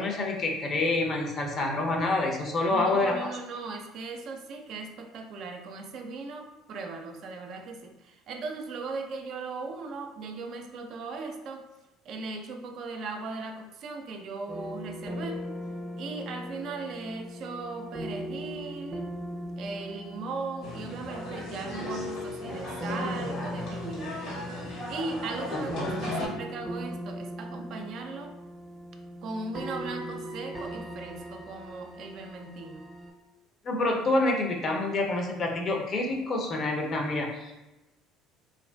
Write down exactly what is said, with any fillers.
salsa de que crema, ni salsa roja, nada de eso, solo hago de No, la no, no, pasta. no, es que eso sí que es espectacular. Y con ese vino, pruébalo, o sea, de verdad que sí. Entonces, luego de que yo lo uno, ya yo mezclo todo esto, eh, le echo un poco del agua de la cocción que yo reservé. Y al final le echo perejil, eh, limón y obviamente ya luego ajusto así de sal o de pimienta. Y algo que me gusta siempre que hago esto es acompañarlo con un vino blanco seco y fresco como el vermentino. No, pero tú vas a tener que invitarme un día con ese platillo. Qué rico suena, de verdad, mira.